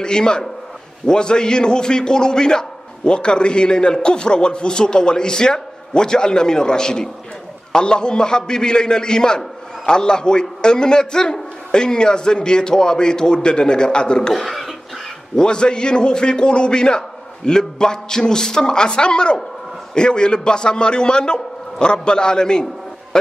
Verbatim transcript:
الإيمان وزينه في قلوبنا وكره إلينا الكفر والفسوق والعصيان وجعلنا من الراشدين اللهم حبب إلينا الإيمان الله هو أمنة إن يزن ديتوا بيتودد نجر أدرجو وزينه في قلوبنا لباتشن وستم أسمرو هو يلباس أماريو مانو رب العالمين